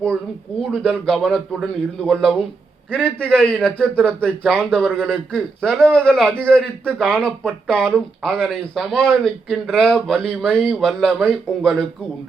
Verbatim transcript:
எப்பொழுதும் கூடுதல் கவனத்துடன் இருந்து கொள்ளவும். கிருத்திகை நட்சத்திரத்தை சார்ந்தவர்களுக்கு செலவுகள் அதிகரித்து காணப்பட்டாலும் அதனை சமாளிக்கின்ற வலிமை வல்லமை உங்களுக்கு உண்டு.